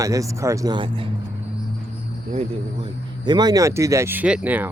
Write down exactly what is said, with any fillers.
This car's not. They might not do that shit now.